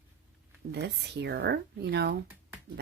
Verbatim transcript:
this here, you know,